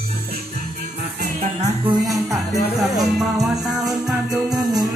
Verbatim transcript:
Maafkan aku yang tak bisa membawa salun madumu.